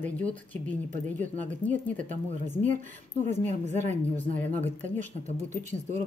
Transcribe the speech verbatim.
подойдет, тебе не подойдет. Она говорит, нет, нет, это мой размер. Ну, размер мы заранее узнали. Она говорит, конечно, это будет очень здорово.